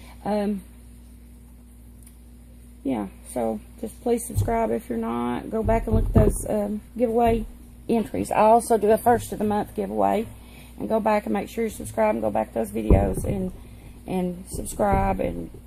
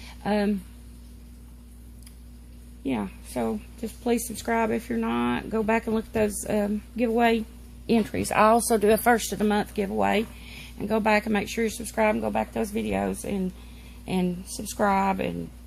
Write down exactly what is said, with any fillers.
Um, yeah, so just please subscribe if you're not. Go back and look at those um, giveaway entries. I also do a first of the month giveaway, and go back and make sure you subscribe and go back to those videos and and subscribe and